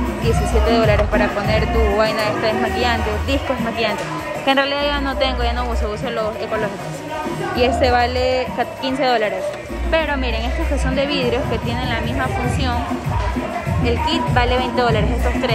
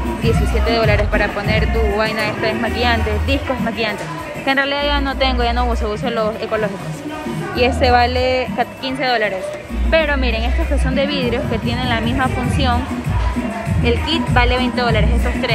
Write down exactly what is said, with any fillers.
diecisiete dólares para poner tu vaina esta desmaquillante, discos desmaquillantes, que en realidad ya no tengo, ya no uso, uso los ecológicos. Y este vale quince dólares. Pero miren, estos que son de vidrios, que tienen la misma función, el kit vale veinte dólares, estos tres.